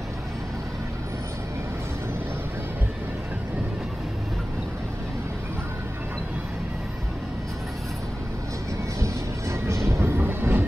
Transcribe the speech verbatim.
(no speech)